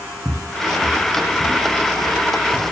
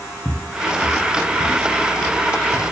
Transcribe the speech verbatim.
(no speech)